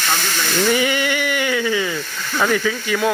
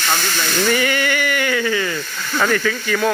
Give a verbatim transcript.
ตามที่ไหนนี่อันนี้ถึงกี่โมง